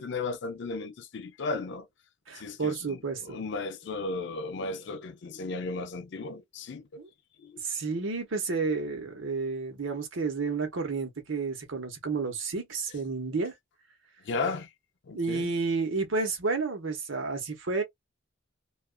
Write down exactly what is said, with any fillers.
tener bastante elemento espiritual, ¿no? Si es que Por supuesto. Un maestro, maestro que te enseña algo más antiguo, sí. Sí, pues eh, eh, digamos que es de una corriente que se conoce como los Sikhs en India. Ya. Okay. Y, y pues bueno, pues así fue.